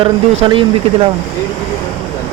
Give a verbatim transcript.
कारण दिवसाला एम बी किती लावून